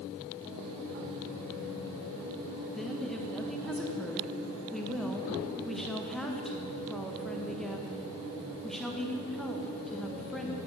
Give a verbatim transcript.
Then, if nothing has occurred, we will, we shall have to call a friendly gathering. We shall be compelled to have a friendly